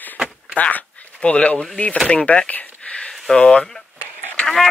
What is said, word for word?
Ah, pull the little lever thing back. Oh,